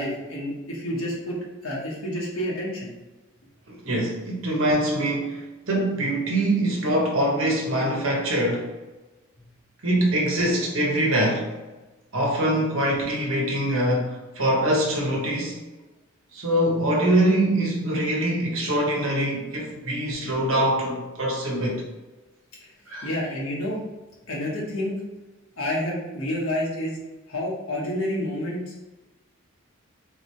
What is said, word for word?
in if you just put uh, if you just pay attention. Yes, it reminds me that beauty is not always manufactured. It exists everywhere, often quietly waiting uh, for us to notice. So, ordinary is really extraordinary if we slow down to perceive it. Yeah, and you know, another thing I have realized is how ordinary moments